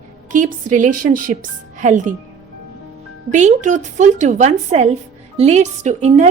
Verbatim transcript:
keeps relationships healthy. Being truthful to oneself leads to inner